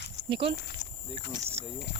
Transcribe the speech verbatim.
Nicole? Hindi ko, gayo.